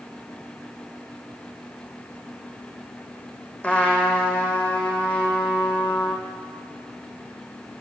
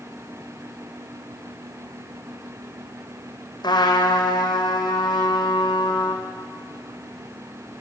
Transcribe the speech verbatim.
(no speech)